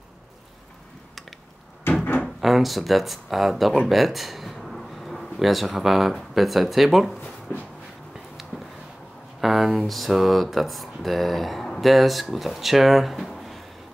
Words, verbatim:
And so that's a double bed. We also have a bedside table. And so that's the desk with a chair.